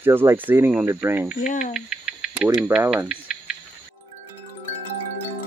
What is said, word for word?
just like sitting on the branch. Yeah. Good in balance.